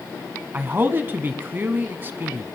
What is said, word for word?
I hold it to be clearly expedient